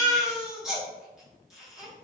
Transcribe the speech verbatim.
(no speech)